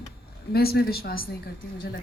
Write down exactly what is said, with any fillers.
मैं इसमें विश्वास नहीं करती, मुझे लगता